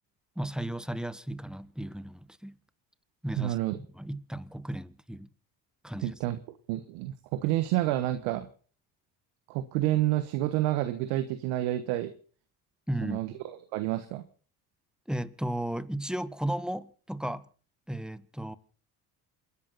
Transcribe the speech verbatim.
まあ、採用されやすいかなっていうふうに思ってて、目指すなるほど。のは一旦国連っていう感じですね。一旦、うん国連しながらなんか、国連の仕事の中で具体的なやりたい、その、うん。業務とかありますか？えっと、一応子供とか、えっと、